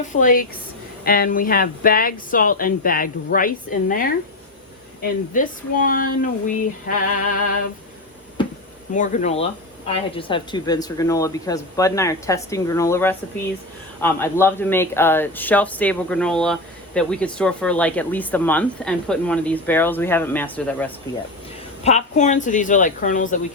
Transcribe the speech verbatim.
flakes, and we have bagged salt and bagged rice in there. In this one, we have more granola. I just have two bins for granola because Bud and I are testing granola recipes. Um, I'd love to make a shelf-stable granola that we could store for like at least a month and put in one of these barrels. We haven't mastered that recipe yet. Popcorn, so these are like kernels that we